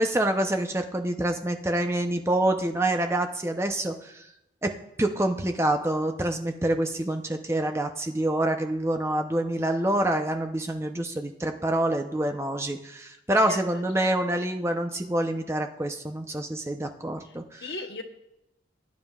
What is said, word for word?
Questa è una cosa che cerco di trasmettere ai miei nipoti, no? Ai ragazzi adesso è più complicato trasmettere questi concetti ai ragazzi di ora che vivono a duemila all'ora e hanno bisogno giusto di tre parole e due emoji. Però secondo me una lingua non si può limitare a questo, non so se sei d'accordo. Sì, io